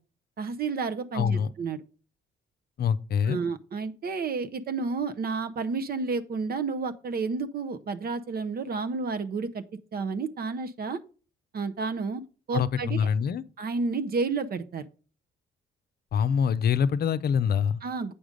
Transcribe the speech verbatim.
తహసీల్దార్‌గా అవును. పనిచేస్తున్నాడు. ఓకే. ఆ! అయితే ఇతను నా పర్మిషన్ లేకుండా "నువ్వక్కడ ఎందుకు భద్రాచలంలో రాముల వారి గుడి కట్టిచ్చావని" తానష ఆహ్, తాను గొడవ కోప్పడి పెట్టుకున్నారండి? ఆయన్ని జైల్‌లో పెడతారు. వామ్మో! జైల్‌లో పెట్టేదాకెళ్ళిందా? ఆ!